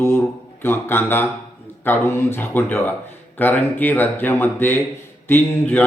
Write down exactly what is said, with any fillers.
तूर किंवा कांदा काढून झाकून ठेवा, कारण की राज्यामध्ये तीन